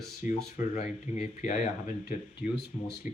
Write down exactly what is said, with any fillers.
It's used for writing A P I. I haven't yet used, mostly